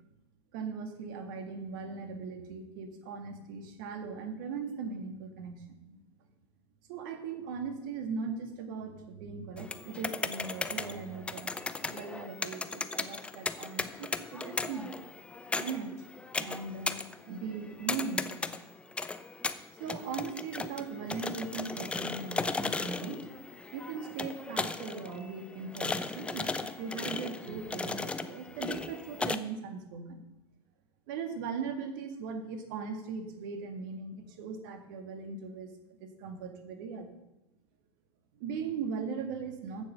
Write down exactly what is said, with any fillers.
Conversely, avoiding vulnerability keeps honesty shallow and prevents the meaningful connection. So I think honesty is not just about being correct, it is about real and uh, vulnerability, that honesty. It is not meant and uh, be meaningful. So honesty without vulnerability is very. You can stay passive or weak in conversation, but you hide your truth if the deeper truth remains unspoken. Whereas vulnerability is what gives honesty its weight and meaning. It shows that you're willing to risk discomfort to be real. Being vulnerable is not